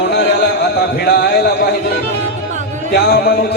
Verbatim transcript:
आता भिडायला पाहिजे त्या